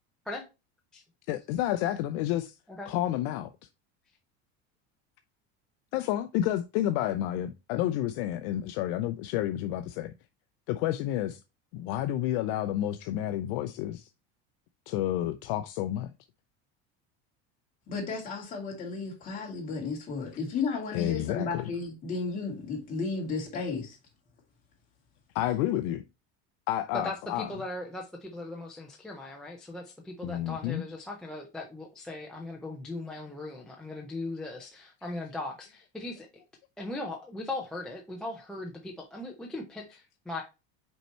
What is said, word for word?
Pardon? It's not attacking them. It's just okay. calling them out. That's all. Because think about it, Maya. I know what you were saying, and Sherry, I know, Sherry, what you were about to say. The question is, why do we allow the most traumatic voices to talk so much? But that's also what the leave quietly button is for. If you don't want to exactly. hear somebody, then you leave the space. I agree with you. I, but I, that's the I, people that are that's the people that are the most insecure, Maya, right? So that's the people that Dante mm-hmm. was just talking about that will say, I'm gonna go do my own room, I'm gonna do this, or I'm gonna dox. If you th- and we all we've all heard it, we've all heard the people, and we, we can pin my